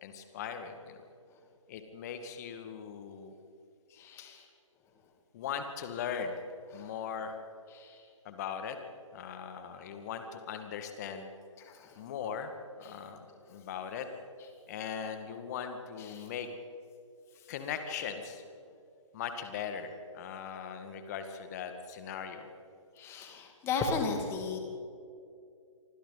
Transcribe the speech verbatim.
inspiring. You know, it makes you want to learn more about it. Uh, you want to understand more uh, about it, and you want to make connections much better uh, in regards to that scenario. Definitely.